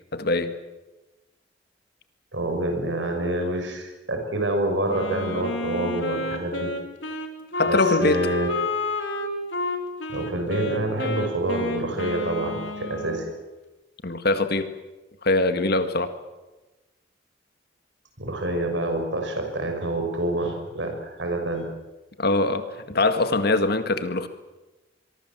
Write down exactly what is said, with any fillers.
هتبقى ايه؟ طواجن يعني مش أكيد أول مرة تعمل لهم طواجن والحاجات دي. حتى لو في بس البيت. آه، لو في البيت أنا بحب الخضار والملوخية طبعا شيء أساسي. الملوخية خطير. الملوخية جميلة أوي بصراحة. ملوخية بقى والطشة بتاعتها وطوبة، لا حاجة تانية. اه اه، انت عارف اصلا ان هي زمان كانت الملوخية